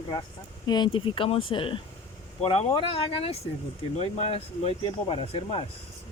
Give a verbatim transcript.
Rasta. Identificamos el... Por ahora hagan este, porque no hay más, no hay tiempo para hacer más.